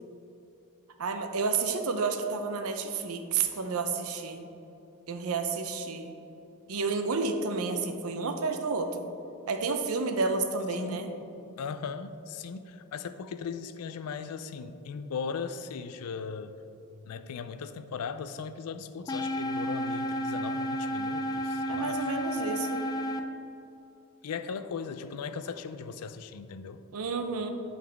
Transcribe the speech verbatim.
Ai, mas eu assisti tudo, eu acho que tava na Netflix quando eu assisti. Eu reassisti. E eu engoli também, assim, foi um atrás do outro. Aí tem o filme delas também, né? Aham, sim. Mas é porque Três Espiãs Demais, assim, embora seja, né, tenha muitas temporadas, são episódios curtos. Eu acho que duram ali entre dezenove e vinte minutos, É eu mais ou acho. menos isso. E é aquela coisa, tipo, não é cansativo de você assistir, entendeu? Uhum.